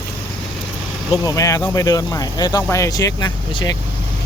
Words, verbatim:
ลมกับแม่ต้องไปเดินใหม่เอ้ยต้องไปเช็คนะไปเช็ค